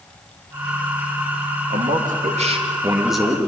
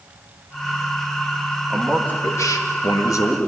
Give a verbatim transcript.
A month bush, one is all.